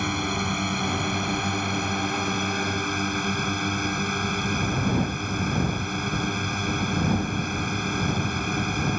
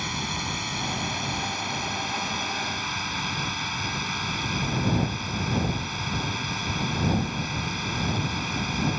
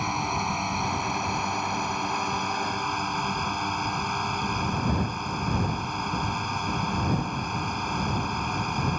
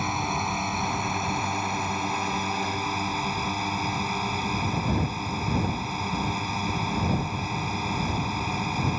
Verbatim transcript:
(no speech)